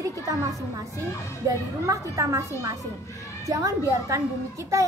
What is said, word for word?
diri kita masing-masing, dari rumah kita masing-masing. Jangan biarkan bumi kita